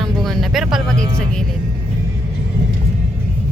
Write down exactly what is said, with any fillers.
Ang bunga na. Pero palma dito sa gilid.